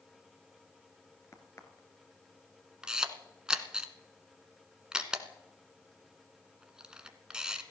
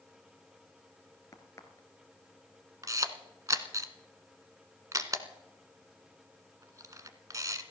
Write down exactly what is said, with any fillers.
(no speech)